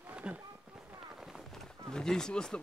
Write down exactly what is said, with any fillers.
Надеюсь, вас там